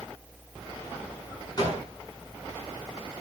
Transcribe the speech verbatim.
(no speech)